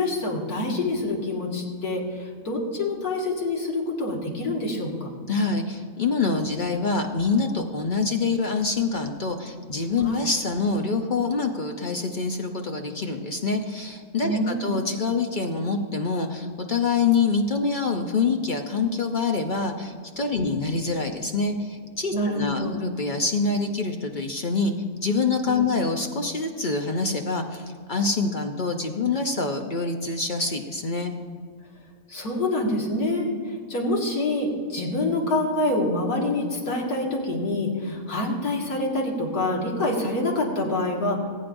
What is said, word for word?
らしさを大事にする気持ちってどっちも大切にすることができるんでしょうか？はい、今の時代はみんなと同じでいる安心感と自分らしはい。さの両方をうまく大切にすることができるんですね。うー誰かと違ん。う意見を持ってもお互いに認め合う雰囲気や環境があれば一人になりづらいですね。小なるほさなグルーど。プや信頼できる人と一緒に自分の考えを少しずつ話せば安心感と自分らしさを両立しやすいですね。そうなんですね。じゃあもし自分の考えを周りに伝えたいときに反対されたりとか理解されなかった場合は